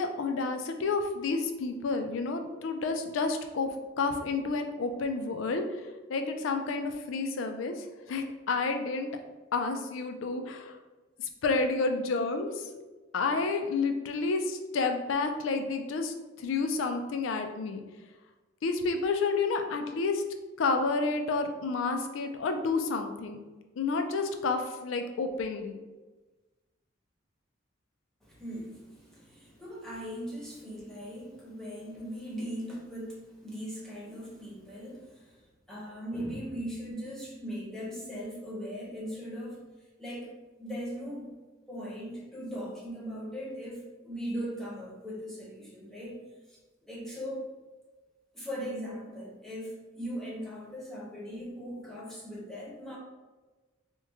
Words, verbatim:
The audacity of these people, you know, to just just cough, cough into an open world like it's some kind of free service. Like, I didn't ask you to spread your germs. I literally stepped back like they just threw something at me. These people should, you know, at least cover it or mask it or do something, not just cough like openly. No, I just feel like when we deal with these kind of people, uh, maybe we should just make them self-aware instead of like there's no point to talking about it if we don't come up with a solution, right? Like so for example, if you encounter somebody who coughs with their mouth